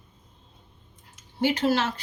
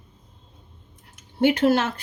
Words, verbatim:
મીઠું નાખશું.